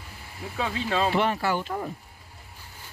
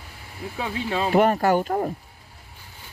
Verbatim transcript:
Nunca vi não. Tu vai arrancar a outra, velho?